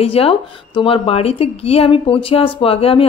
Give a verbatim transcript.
যাও তোমার বাড়িতে গিয়ে আমি পৌঁছে আসবো, আগে আমি